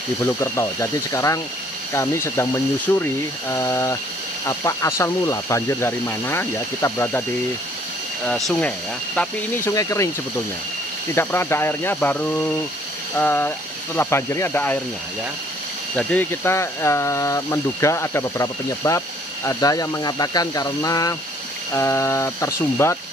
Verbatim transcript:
di Bulukerto. Jadi sekarang kami sedang menyusuri eh, apa asal mula banjir dari mana ya. Kita berada di eh, sungai ya, tapi ini sungai kering sebetulnya, tidak pernah ada airnya, baru eh, setelah banjirnya ada airnya ya. Jadi kita eh, menduga ada beberapa penyebab, ada yang mengatakan karena eh, tersumbat